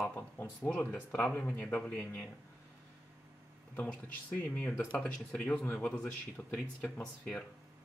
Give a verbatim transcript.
клапан. Он служит для стравливания давления, потому что часы имеют достаточно серьезную водозащиту, тридцать атмосфер.